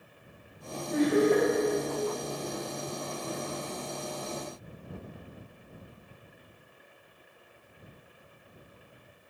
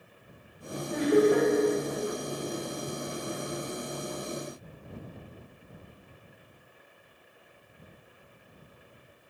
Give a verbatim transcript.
(no speech)